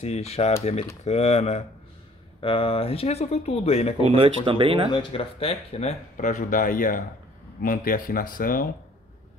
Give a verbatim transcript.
chave americana. Uh, a gente resolveu tudo aí, né? O nut também, né? O nut Graphtec, né? Para ajudar aí a manter a afinação.